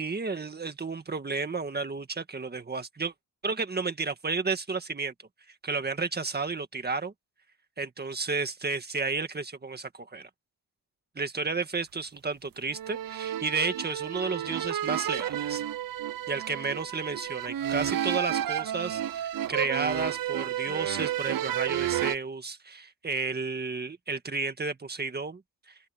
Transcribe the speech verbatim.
Sí, él, él tuvo un problema, una lucha que lo dejó así. Yo creo que, no mentira, fue de su nacimiento, que lo habían rechazado y lo tiraron. Entonces, desde ahí él creció con esa cojera. La historia de Festo es un tanto triste y de hecho es uno de los dioses más leales y al que menos se le menciona. Y casi todas las cosas creadas por dioses, por ejemplo, el rayo de Zeus, el, el tridente de Poseidón,